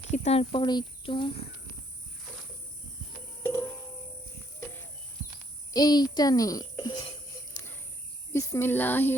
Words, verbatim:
দেখি তারপরে একটু এইটা নেই। বিসমিল্লাহির